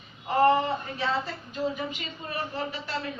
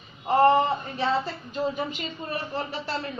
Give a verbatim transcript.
और यहाँ तक जो जमशेदपुर और कोलकाता में